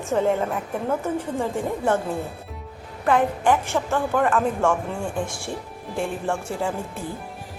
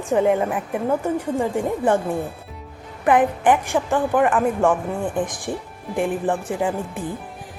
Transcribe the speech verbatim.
চলে এলাম একটা নতুন সুন্দর দিনে ব্লগ নিয়ে। প্রায় এক সপ্তাহ পর আমি ব্লগ নিয়ে এসেছি, ডেলি ব্লগ যেটা আমি দিই।